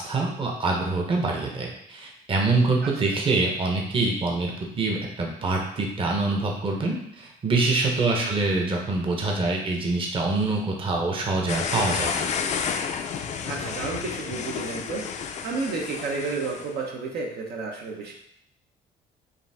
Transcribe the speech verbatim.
আস্থা ও আগ্রহটা বাড়িয়ে দেয়। এমন গল্প দেখলে অনেকেই পণ্যের প্রতি একটা বাড়তি টান অনুভব করবেন। বিশেষত আসলে যখন বোঝা যায় এই জিনিসটা অন্য কোথাও সহজে আর পাওয়া যায় না। আচ্ছা, দারুণ কিছু বুদ্ধি দিলেন তো। আমিও দেখি কারিগরি গল্প বা ছবিতে ক্রেতারা আসলে বেশি